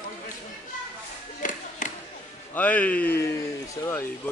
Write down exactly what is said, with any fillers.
Ay, ça va, il est beau.